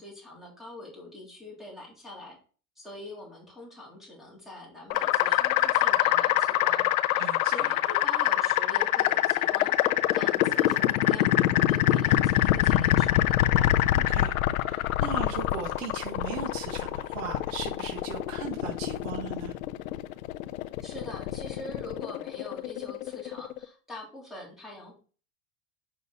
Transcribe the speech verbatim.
最强的高纬度地区被拦下来，所以我们通常只能在南北极圈附近看到极光。其他地方有时也会有极光，但次数不大，对北极附近也是。那如果地球没有磁场的话，是不是就看不到极光了呢？是的，其实如果没有地球磁场，大部分太阳